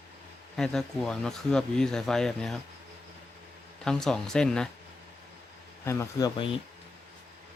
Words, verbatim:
ให้ตะกั่วมาเคลือบอยู่ที่สายไฟแบบนี้ครับทั้งสองเส้นนะให้มาเคลือบไว้